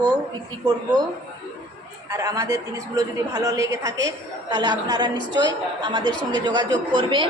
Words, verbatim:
বিক্রি করব। আর আমাদের জিনিসগুলো যদি ভালো লেগে থাকে তাহলে আপনারা নিশ্চয়ই আমাদের সঙ্গে যোগাযোগ করবেন।